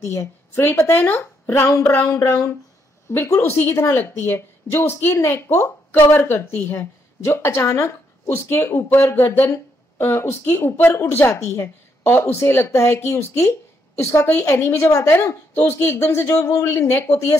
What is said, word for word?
है। फ्रिल पता है ना, राउंड राउंड राउंड, बिल्कुल उसी की तरह लगती है, जो उसकी नेक को कवर करती है, जो अचानक उसके ऊपर गर्दन उसकी ऊपर उठ जाती है और उसे लगता है कि उसकी उसका कहीं एनिमी जब आता है ना तो उसकी एकदम से जो वो नेक होती है